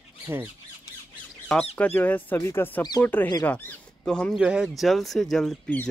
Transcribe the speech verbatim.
हैं। आपका जो है सभी का सपोर्ट रहेगा तो हम जो है जल्द से जल्द पी